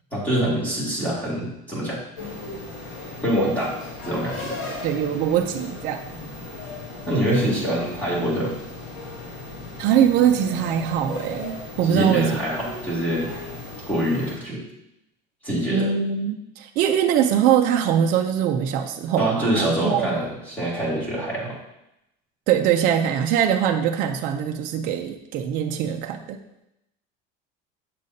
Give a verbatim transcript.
啊，就是很史诗啊，很怎么讲，规模很大这种感觉。对，有逻辑这样。那你会很喜欢哈利波特？哈利波特其实还好哎、欸，我不知道为什么还好，就是过于感觉，自己觉得。嗯、因为因为那个时候他红的时候就是我们小时候，啊，就是小时候看的，现在看就觉得还好。对对，现在看一下，现在的话你就看得出来，那个就是给给年轻人看的。